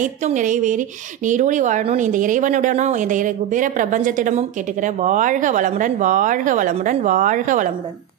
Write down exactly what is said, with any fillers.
அனைத்தும் நிறைவேறி நீடூழி வாழணும்னு இந்த இறைவனுடனும் இந்த குபேர பிரபஞ்சத்திடமும் கேட்டுக்கிற. வாழ்க வளமுடன், வாழ்க வளமுடன், வாழ்க வளமுடன்.